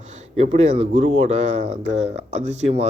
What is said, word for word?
எப்படி அந்த குருவோட அந்த அதிசயமாக